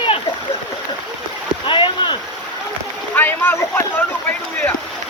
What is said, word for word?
આ એમાં આ એમાં ઉપર થોડું પડ્યું છે